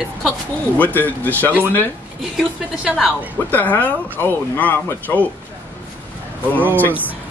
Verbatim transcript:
It's cooked food. With the, the shell Just, in there? You spit the shell out. What the hell? Oh, nah, I'm gonna choke. Hold on, I'm taking...